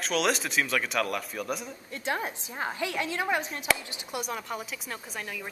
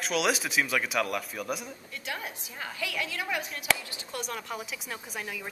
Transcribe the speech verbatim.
actual list, it seems like it's out of left field, doesn't it? It does, yeah. Hey, and you know what I was going to tell you just to close on a politics note, because I know you were